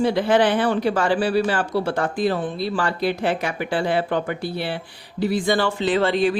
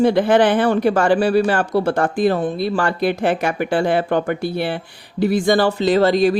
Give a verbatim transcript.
में रह रहे हैं उनके बारे में भी मैं आपको बताती रहूँगी। मार्केट है, कैपिटल है, प्रॉपर्टी है, डिवीज़न ऑफ लेबर, ये भी